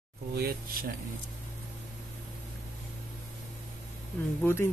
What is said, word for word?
هویت شأنی. بودین